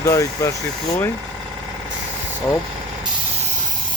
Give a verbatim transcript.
Дають перший слой. Оп.